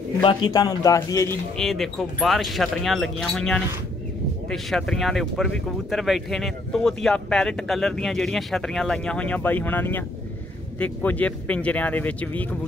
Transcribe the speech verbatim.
बाकी तुहानूं दस दिए जी, ये देखो बाहर छतरियां लगियां हुई ने ते छतरियां दे उपर भी कबूतर बैठे ने। तोतिया पैरट कलर दियां जिहड़ियां छतरियां लाइयां हुई बाई हुणां दियां ते कुछ पिंजरियां दे विच भी कबूतर